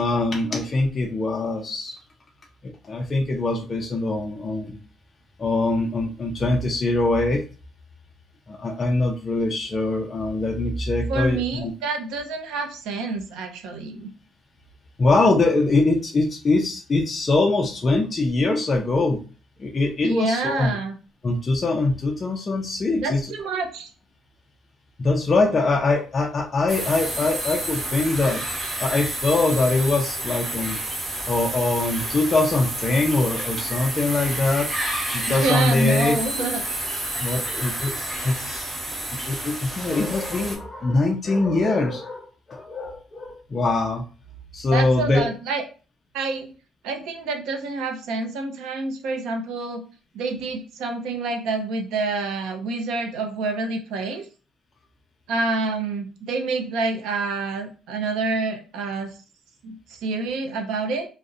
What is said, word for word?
Um, I think it was I think it was based on on on, on, on twenty oh eight. I, I'm not really sure. Uh, let me check. Oh, For me, that doesn't have sense actually. wow, the, it, it's it's it's it's almost twenty years ago. It, it was on, Yeah, on two thousand two thousand six. that's It's too much. That's right. I I I I I I, I could think that I thought that it was like on or on two thousand ten or, or something like that. Yeah, two thousand eight. no. But it, it, it's, it, it, it has been nineteen years. Wow. That's So a they lot. Like I I think that doesn't have sense sometimes. For example, they did something like that with the Wizard of Waverly Place. Um, they made like uh another uh s- series about it.